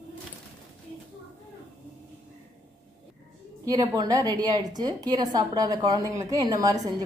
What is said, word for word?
கீரை போண்டா ரெடி ஆயிடுச்சு. கீரை சாப்பிடாத குழந்தைங்களுக்கு இந்த மாதிரி செஞ்சு